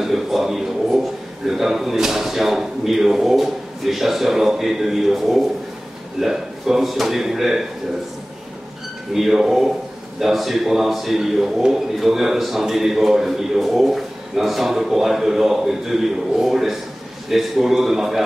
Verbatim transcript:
trois mille euros, le canton des anciens mille euros, les chasseurs lordés deux mille euros, la, comme sur des boulettes mille euros, danser pour danser mille euros, les donneurs de sang bénévoles mille euros, l'ensemble choral de l'orgue deux mille euros, l'escolo de Margaret